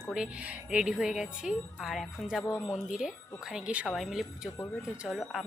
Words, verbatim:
করে রেডি হয়ে গেছি আর এখন যাব মন্দিরে, ওখানে গিয়ে সবাই মিলে পুজো করবে। তো চলো